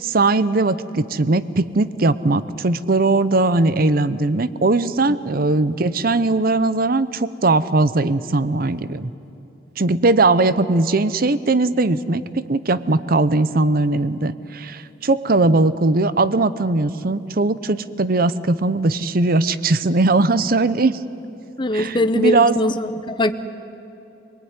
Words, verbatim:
Sahilde vakit geçirmek, piknik yapmak, çocukları orada hani eğlendirmek. O yüzden e, geçen yıllara nazaran çok daha fazla insan var gibi. Çünkü bedava yapabileceğin şey denizde yüzmek, piknik yapmak kaldı insanların elinde. Çok kalabalık oluyor, adım atamıyorsun. Çoluk çocuk da biraz kafamı da şişiriyor açıkçası, ne yalan söyleyeyim. Evet, belli bir Biraz yaştan sonra kafa